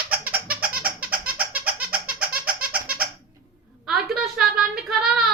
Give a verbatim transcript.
Arkadaşlar ben bir karar aldım.